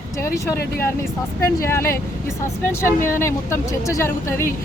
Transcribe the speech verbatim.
జగదీశ్వర్ రెడ్డి గారిని సస్పెండ్ చేయాలి. ఈ సస్పెన్షన్ మీదనే మొత్తం చర్చ జరుగుతుంది.